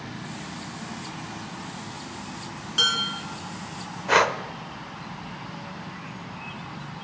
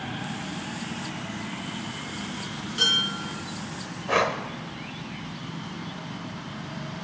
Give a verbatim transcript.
(no speech)